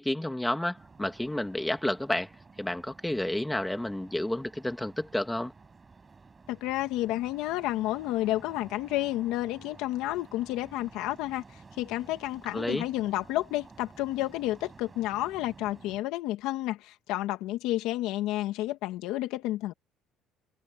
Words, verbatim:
kiến trong nhóm á, mà khiến mình bị áp lực các bạn, thì bạn có cái gợi ý nào để mình giữ vững được cái tinh thần tích cực không? Thực ra thì bạn hãy nhớ rằng mỗi người đều có hoàn cảnh riêng nên ý kiến trong nhóm cũng chỉ để tham khảo thôi ha. Khi cảm thấy căng Có thẳng thì lý. hãy dừng đọc lúc đi, tập trung vô cái điều tích cực nhỏ hay là trò chuyện với các người thân nè. Chọn đọc những chia sẻ nhẹ nhàng sẽ giúp bạn giữ được cái tinh thần